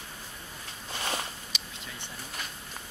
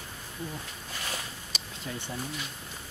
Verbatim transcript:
Sa isa naman.